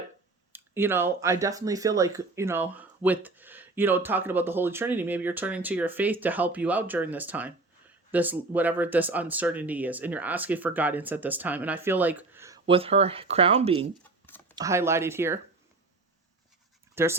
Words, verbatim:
you know, I definitely feel like, you know, with, you know, talking about the Holy Trinity, maybe you're turning to your faith to help you out during this time, this, whatever this uncertainty is, and you're asking for guidance at this time. And I feel like with her crown being highlighted here, there's